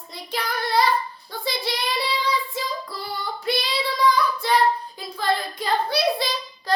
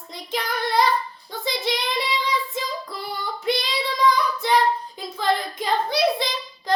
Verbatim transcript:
Ce n'est qu'un leurre dans cette génération.